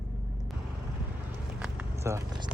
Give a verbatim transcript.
Так.